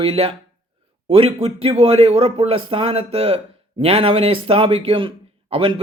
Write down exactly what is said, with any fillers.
ഇല്ല. ഒരു കുറ്റി പോലെ ഉറപ്പുള്ള സ്ഥാനത്ത് ഞാൻ അവനെ സ്ഥാപിക്കും. അവൻ